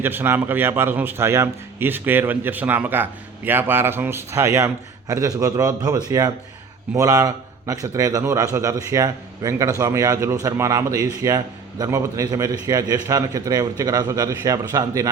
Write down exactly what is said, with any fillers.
ventures నామక వ్యాపార సంస్థాయాం ఈ square ventures నామక వ్యాపార సంస్థాయాం హరిదశగోత్రోద్భవస్య మూలా నక్షత్రే ధనురాశోజాతస్య వెంకటస్వామయాజులు శర్మానామధేయస్య ధర్మపత్ని సమేతస్య జ్యేష్ఠా నక్షత్రే వృశ్చికరాశోజాతస్య ప్రశాంతి